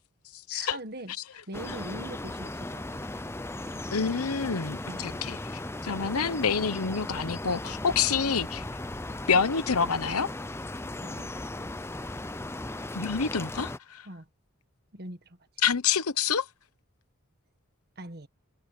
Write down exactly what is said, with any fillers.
아 근데 메인은 육류가 좋다. 음, 오케이, 오케이. 그러면은 메인은 육류가 아니고 혹시 면이 들어가나요? 면이 들어가? 어, 면이 들어가지. 잔치국수? 아니,